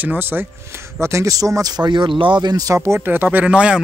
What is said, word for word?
दिनुहोस् है र thank you so much for your love and support. तपाईहरु नयाँ